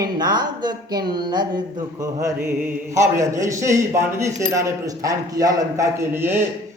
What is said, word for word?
नाग किन्नर दुख हरे। अब जैसे ही वानरी सेना ने प्रस्थान किया लंका के लिए,